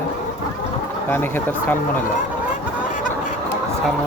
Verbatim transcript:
রানী ক্ষেতের সালমনেলা।